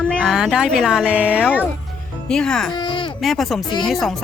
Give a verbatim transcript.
อ่าได้เวลาแล้วนี่ค่ะแม่ผสมสีให้สอง